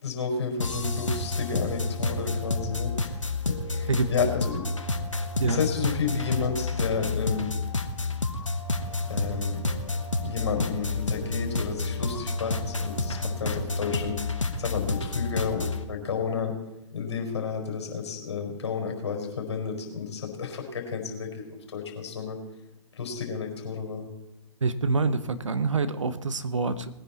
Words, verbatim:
Das war auf jeden Fall so eine lustige Anekdote quasi. Ja, also, das heißt so viel wie jemand, der ähm, ähm, jemanden hintergeht oder sich lustig macht. Und das macht er auf Deutsch, sag mal, Betrüger oder Gauner. In dem Fall hat er das als äh, Gauner quasi verwendet und es hat einfach gar keinen Sinn ergeben auf Deutsch, was so eine lustige Anekdote war. Ich bin mal in der Vergangenheit auf das Wort